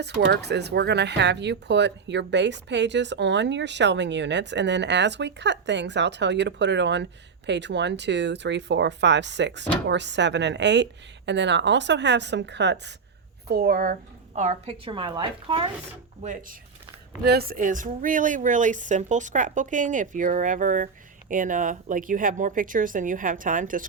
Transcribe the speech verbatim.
This works is we're going to have you put your base pages on your shelving units, and then as we cut things, I'll tell you to put it on page one, two, three, four, five, six, or seven and eight. And then I also have some cuts for our Picture My Life cards, which this is really, really simple scrapbooking. If you're ever in a, like you have more pictures than you have time to